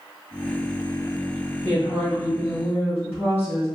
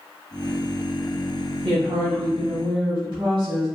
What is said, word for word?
Get hard to be aware of the process.